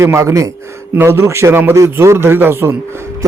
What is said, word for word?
मागणी नवदुर्ग शहरामध्ये जोर धरीत असून